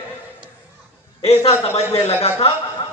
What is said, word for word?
ऐसा समझ में लगा था